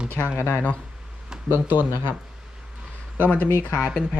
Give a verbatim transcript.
ช่างก็ได้เนาะเบื้องต้นนะครับก็มันจะมีขายเป็นแผ่น